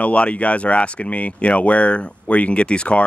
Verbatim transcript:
A lot of you guys are asking me, you know, where where you can get these cars.